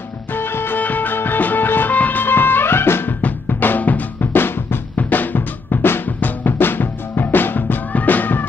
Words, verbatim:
(no speech)